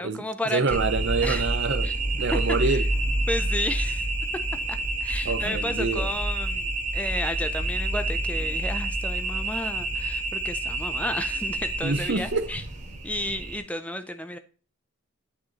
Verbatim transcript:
Pues, como para sí, que... mi madre no dijo nada, dejó morir. Pues sí. No me pasó con eh, allá también en Guate, que dije, ah, estoy mamá, porque estaba mamá de todo ese viaje. Y, y todos me voltearon a mirar.